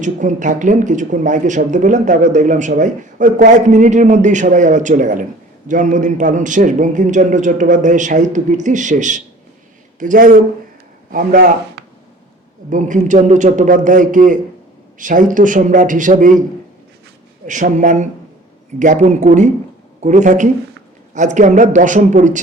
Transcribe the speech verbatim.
কিছুক্ষণ থাকলেন, কিছুক্ষণ মাইকে শব্দ পেলেন, তারপর দেখলাম সবাই ওই কয়েক মিনিটের মধ্যেই সবাই আবার চলে গেলেন। জন্মদিন পালন শেষ, বঙ্কিমচন্দ্র চট্টোপাধ্যায়ের সাহিত্য কীর্তি শেষ। তো যাই হোক, আমরা বঙ্কিমচন্দ্র চট্টোপাধ্যায়কে সাহিত্য সম্রাট হিসাবেই সম্মান জ্ঞাপন করি, করে থাকি। আজকে আমরা দশম পরিচ্ছেদ